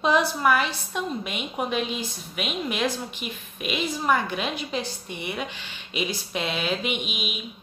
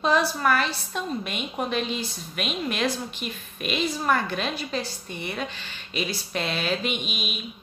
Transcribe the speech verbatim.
Fãs, mas também quando eles veem mesmo que fez uma grande besteira, eles pedem e